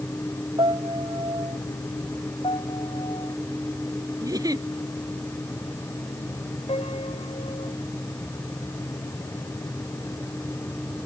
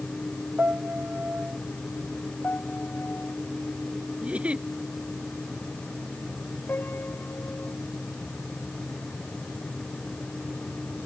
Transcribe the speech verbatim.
(no speech)